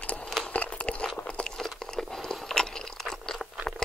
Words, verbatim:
(no speech)